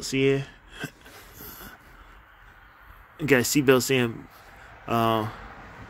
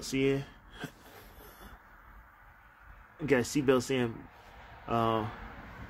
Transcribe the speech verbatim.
See, got a seatbelt saying, uh,